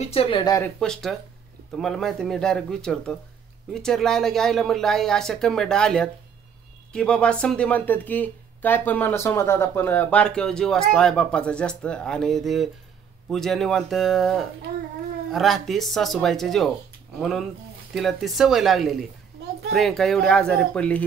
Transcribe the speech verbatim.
विचारलं डायरेक्ट स्पष्ट, तर मला माहिती मी डायरेक्ट विचारतो. विचारलं आईला की आईला म्हणलं आई अशा कमेंट आल्यात की बाबा समधी म्हणतात की काय पण मला सोमादादा पण बारक्यावर जीव असतो आई बापाचा जास्त, आणि ते पूजा निवांत राहते सासूबाईच्या जीव, म्हणून तिला ती सवय लागलेली. प्रियंका एवढी आजारी पडली.